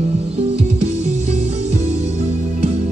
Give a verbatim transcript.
(no speech)